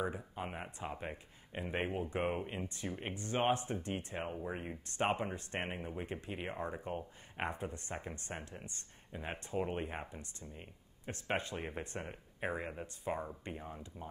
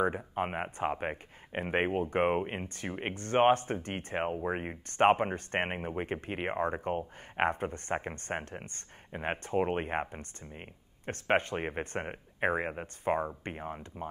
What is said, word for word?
on that topic, and they will go into exhaustive detail where you stop understanding the Wikipedia article after the second sentence, and that totally happens to me, especially if it's an area that's far beyond my